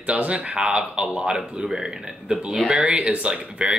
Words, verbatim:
It doesn't have a lot of blueberry in it. The blueberry yeah. is like very